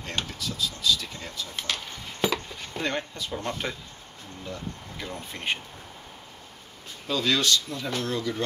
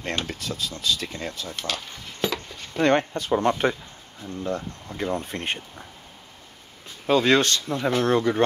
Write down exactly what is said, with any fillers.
down a bit so it's not sticking out so far. Anyway, that's what I'm up to, and uh, I'll get on and finish it. Well viewers, not having a real good run.